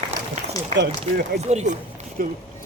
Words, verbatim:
Sorry.